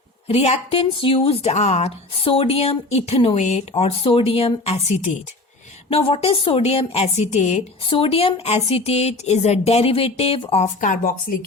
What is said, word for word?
Reactants used are sodium ethanoate or sodium acetate. Now, what is sodium acetate? Sodium acetate is a derivative of carboxylic